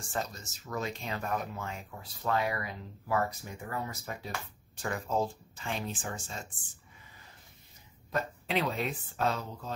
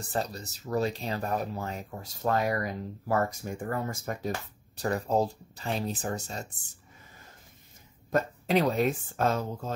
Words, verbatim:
The set was really came about and why, of course, Flyer and Marks made their own respective sort of old-timey sort of sets. But anyways, uh, we'll go ahead